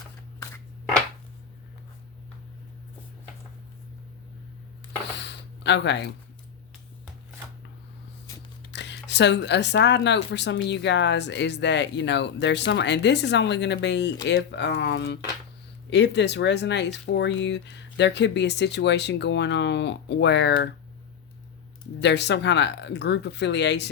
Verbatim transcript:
Okay. So a side note for some of you guys is that, you know, there's some, and this is only going to be if, um, if this resonates for you, there could be a situation going on where there's some kind of group affiliation